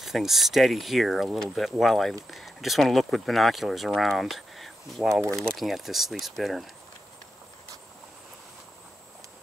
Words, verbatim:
things steady here a little bit while I, I just want to look with binoculars around while we're looking at this least bittern.